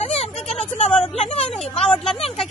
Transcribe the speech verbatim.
వెనకకెళ్ళి వచ్చిన ఓట్లన్నీ అయినాయి, మా ఓట్లన్నీ వెనక